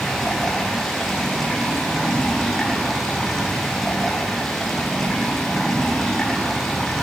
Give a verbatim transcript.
(no speech)